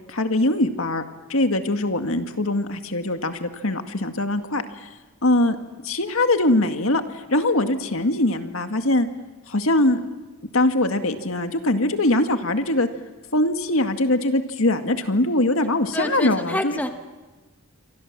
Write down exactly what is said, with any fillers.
开了个英语班儿，这个就是我们初中，哎，其实就是当时的科任老师想赚外快，嗯，其他的就没了。然后我就前几年吧，发现好像当时我在北京啊，就感觉这个养小孩儿的这个风气啊，这个这个卷的程度有点把我吓着了，就推迟太卷。